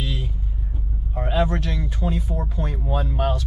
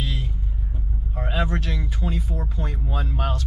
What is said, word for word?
We are averaging twenty-four point one miles